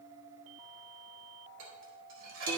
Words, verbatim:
(no speech)